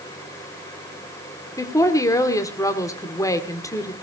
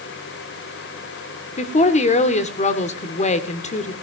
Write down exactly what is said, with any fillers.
Before the earliest Ruggles could wake and toot